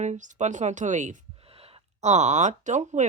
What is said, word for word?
It's fun fun to leave. Aw, don't worry.